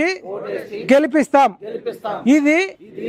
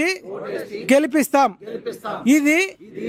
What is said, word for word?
గెలిపిస్తాం. ఇది